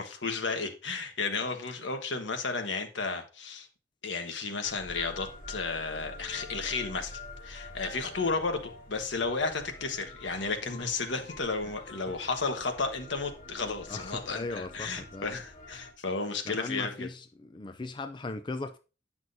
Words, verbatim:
ما فيهوش بقى ايه، يعني هو ما فيهوش اوبشن مثلا، يعني انت يعني في مثلا رياضات آه، الخيل مثلا، آه، في خطورة برضو، بس لو وقعت هتتكسر يعني، لكن بس ده انت لو لو حصل خطأ انت مت خلاص. اه ايوه صح ف- فعلا. فهو مشكلة كمان ما فيها في كده. فيش ما فيش حد هينقذك